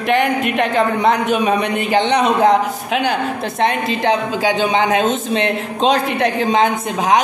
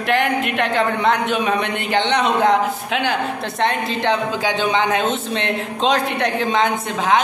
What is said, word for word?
tan theta का मान जो हमें निकालना होगा है ना, तो साइन थीटा का जो मान है उसमें कॉस थीटा के मान से भाग